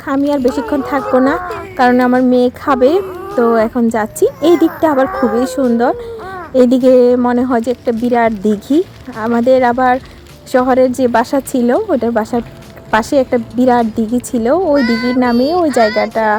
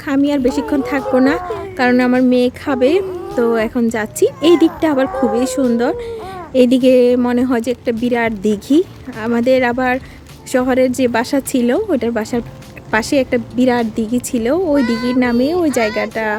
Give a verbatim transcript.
আমি আর বেশিক্ষণ থাকবো না, কারণ আমার মেয়ে খাবে, তো এখন যাচ্ছি। এই দিকটা আবার খুবই সুন্দর, এইদিকে মনে হয় যে একটা বিরাট দিঘি। আমাদের আবার শহরের যে বাসা ছিল ওটার বাসার পাশে একটা বিরাট দিঘি ছিল, ওই দিঘির নামে ওই জায়গাটা